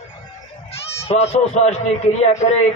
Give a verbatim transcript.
શ્વાસોશ્વાસની ક્રિયા કરે